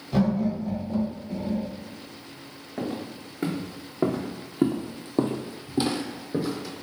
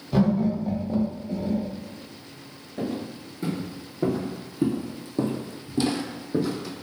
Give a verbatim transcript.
(no speech)